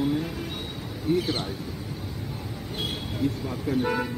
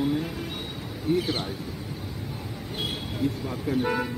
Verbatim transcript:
एक राय इस बात का निर्णय